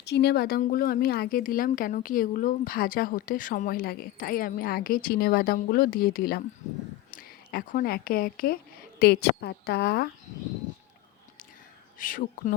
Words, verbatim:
চিনে বাদামগুলো আমি আগে দিলাম, কেন কি এগুলো ভাজা হতে সময় লাগে, তাই আমি আগে চিনে বাদামগুলো দিয়ে দিলাম। এখন একে একে তেজপাতা, শুকনো